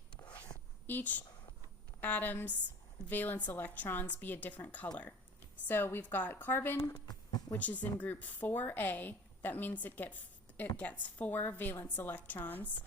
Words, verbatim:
each atom's valence electrons be a different color. So we've got carbon, which is in group four A. That means it gets, it gets four valence electrons.